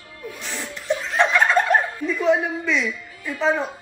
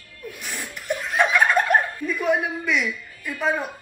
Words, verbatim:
Hindi ko alam, be. Eh, paano?